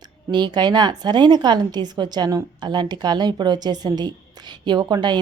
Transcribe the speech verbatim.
నీకైనా సరైన కాలం తీసుకొచ్చాను, అలాంటి కాలం ఇప్పుడు వచ్చేసింది. ఇవ్వకుండా